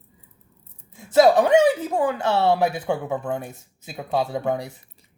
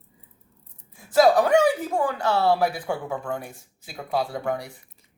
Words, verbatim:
So, I wonder how many people in uh, my Discord group are bronies. Secret Closet of Bronies.